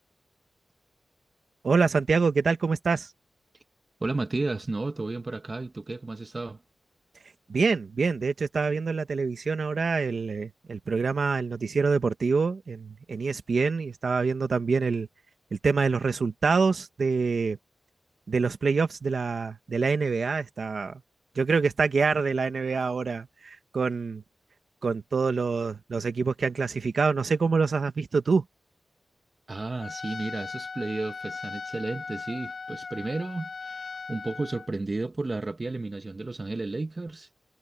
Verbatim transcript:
Hola Santiago, ¿qué tal? ¿Cómo estás? Hola Matías, no, todo bien por acá. ¿Y tú qué? ¿Cómo has estado? Bien, bien. De hecho, estaba viendo en la televisión ahora el, eh, el programa, el noticiero deportivo en, en E S P N y estaba viendo también el, el tema de los resultados de, de los playoffs de la, de la N B A. Está, yo creo que está que arde la N B A ahora con, con todos los, los equipos que han clasificado. No sé cómo los has visto tú. Ah, sí, mira, esos playoffs están excelentes, sí. Pues primero, un poco sorprendido por la rápida eliminación de Los Ángeles Lakers